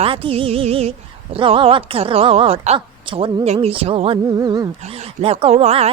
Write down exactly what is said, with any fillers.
ทีรอดค่ะรอดอ่ะชนยังมีชนแล้วก็ว่า